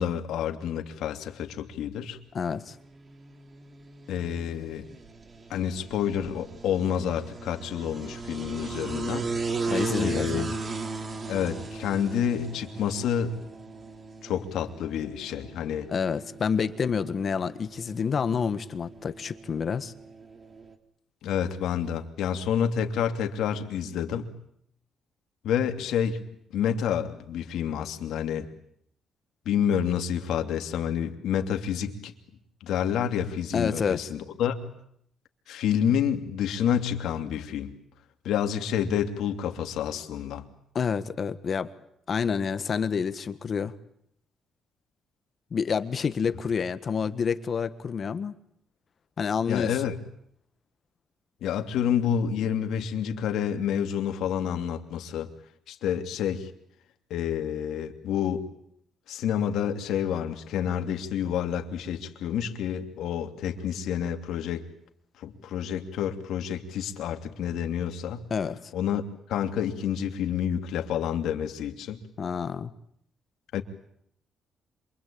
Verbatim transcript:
da ardındaki felsefe çok iyidir. Evet. Ee, hani spoiler olmaz artık, kaç yıl olmuş filmin üzerinden. Ee, evet, kendi çıkması çok tatlı bir şey. Hani evet, ben beklemiyordum ne yalan. İlk izlediğimde anlamamıştım, hatta küçüktüm biraz. Evet, ben de. Yani sonra tekrar tekrar izledim. Ve şey, meta bir film aslında, hani bilmiyorum nasıl ifade etsem, hani metafizik derler ya fiziğin Evet evet. ötesinde. O da filmin dışına çıkan bir film. Birazcık şey, Deadpool kafası aslında. Evet evet ya, aynen, yani seninle de iletişim kuruyor. Bir, ya bir şekilde kuruyor, yani tam olarak direkt olarak kurmuyor ama hani Ya anlıyorsun. evet. Ya atıyorum bu yirmi beşinci kare mevzunu falan anlatması. İşte şey, eee, bu sinemada şey varmış. Kenarda işte yuvarlak bir şey çıkıyormuş ki o teknisyene projek, pro- projektör, projektist artık ne deniyorsa Evet. ona kanka ikinci filmi yükle falan demesi için. Ha. Hani